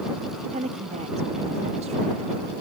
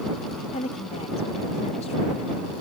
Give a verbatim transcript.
Pelican Bay.